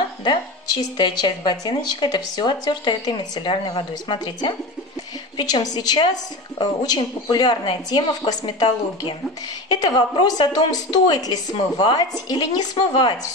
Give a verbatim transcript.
Да? Чистая часть ботиночка, это все оттерто этой мицеллярной водой. Смотрите. Причем сейчас очень популярная тема в косметологии. Это вопрос о том, стоит ли смывать или не смывать